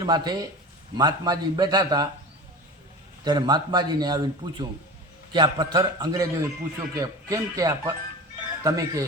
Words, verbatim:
માથે મહાત્માજી બેઠા હતા ત્યારે મહાત્માજીને આવીને પૂછ્યું કે આ પથ્થર અંગ્રેજોએ પૂછ્યું કે કેમ કે આ તમે કે